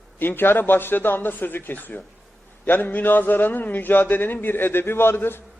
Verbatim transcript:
İnkara başladığı anda sözü kesiyor. Yani münazaranın, mücadelenin bir edebi vardır.